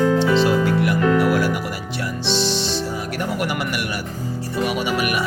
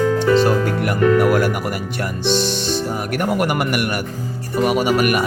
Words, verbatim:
So biglang nawalan ako ng chance. Uh, ginawa ko naman na lahat. Ginawa ko naman lahat